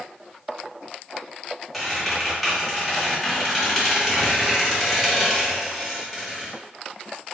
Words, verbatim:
(no speech)